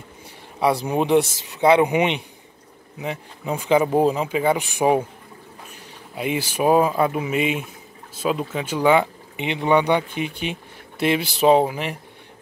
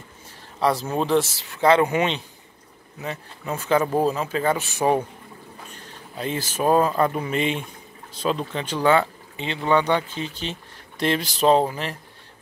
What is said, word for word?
as mudas ficaram ruins, né? Não ficaram boas, não pegaram sol. Aí só a do meio, só do canto de lá e do lado daqui que teve sol, né?